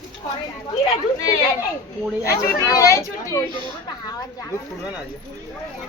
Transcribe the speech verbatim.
পড়ে যাচ্ছে। এই ছুটি এই ছুটি দুধ ফুটবে না আজকে।